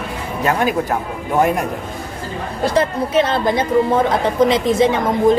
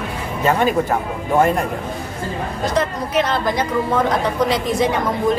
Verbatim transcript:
Jangan ikut campur, doain aja. Ustadz, mungkin uh, banyak rumor ataupun netizen yang membuli